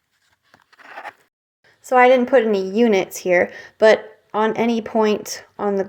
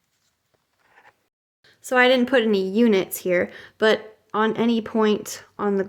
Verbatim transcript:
So I didn't put any units here, but on any point on the